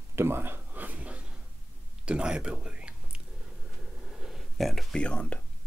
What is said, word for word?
demi deniability and beyond.